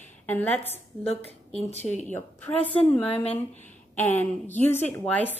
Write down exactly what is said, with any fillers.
And let's look into your present moment and use it wisely.